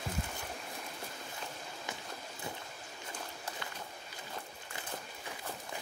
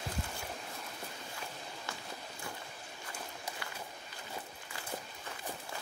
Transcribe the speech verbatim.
(no speech)